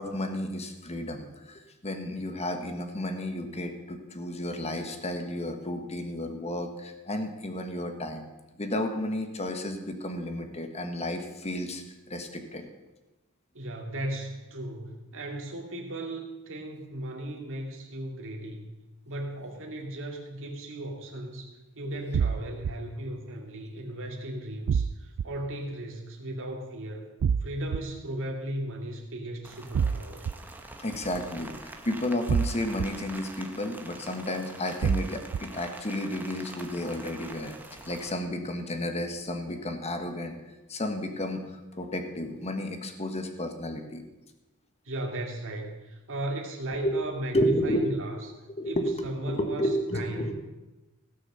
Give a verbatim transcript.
money is freedom. When you have enough money, you get to choose your lifestyle, your routine, your work, and even your time. Without money, choices become limited and life feels restricted. Yeah, that's true. And so people think money makes you greedy, but often it just gives you options. You can travel, help your family, invest in dreams, or take risks without fear. Freedom is probably money's biggest superpower. Exactly. People often say money changes people, but sometimes I think it, it actually reveals who they already were. Like some become generous, some become arrogant, some become protective. Money exposes personality. Yeah, that's right. Uh, it's like a magnifying glass. If someone was kind,